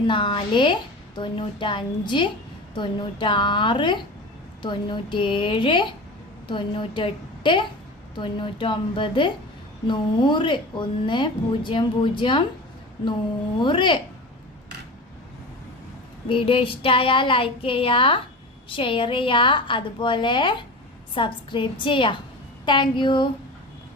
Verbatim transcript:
നാല്, തൊണ്ണൂറ്റഞ്ച്, തൊണ്ണൂറ്റാറ്, തൊണ്ണൂറ്റേഴ്, തൊണ്ണൂറ്റെട്ട്, തൊണ്ണൂറ്റൊമ്പത്, നൂറ്. ഒന്ന് പൂജ്യം പൂജ്യം നൂറ്. വീഡിയോ ഇഷ്ടമായാൽ ലൈക്ക് ചെയ്യുക, ഷെയർ ചെയ്യുക, അതുപോലെ സബ്സ്ക്രൈബ് ചെയ്യുക. Thank you.